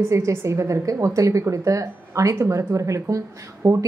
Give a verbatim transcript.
சிகிச்சை செய்வதற்கு ஒத்துழைப்பு கொடுத்த அனைத்து மருத்துவர்களுக்கும் ஓடி